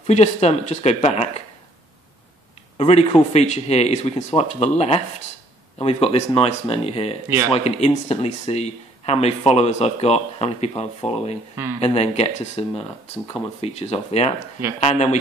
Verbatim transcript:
If we just, um, just go back, a really cool feature here is we can swipe to the left and we've got this nice menu here. Yeah. So I can instantly see how many followers I've got, how many people I'm following, hmm. and then get to some uh, some common features of the app. Yeah. And then we